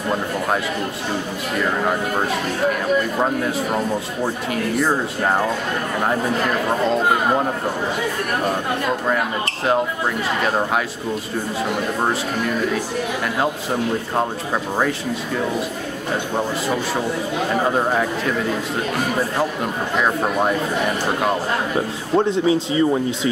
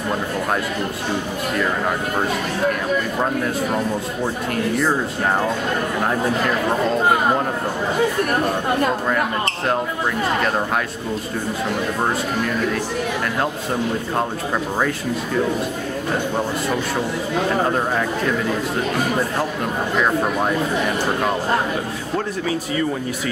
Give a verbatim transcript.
Wonderful high school students here in our diversity camp. We've run this for almost fourteen years now, and I've been here for all but one of those. Uh, the program itself brings together high school students from a diverse community and helps them with college preparation skills, as well as social and other activities that, that help them prepare for life and for college. But what does it mean to you when you see